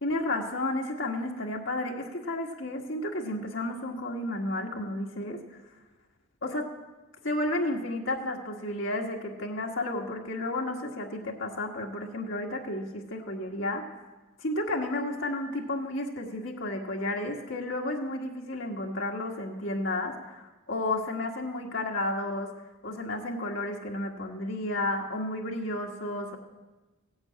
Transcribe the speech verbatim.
Tienes razón, ese también estaría padre. Es que, ¿sabes qué? Siento que si empezamos un hobby manual, como dices, o sea, se vuelven infinitas las posibilidades de que tengas algo, porque luego no sé si a ti te pasa, pero por ejemplo, ahorita que dijiste joyería, siento que a mí me gustan un tipo muy específico de collares que luego es muy difícil encontrarlos en tiendas o se me hacen muy cargados o se me hacen colores que no me pondría o muy brillosos